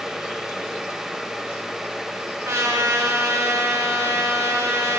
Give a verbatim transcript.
(no speech)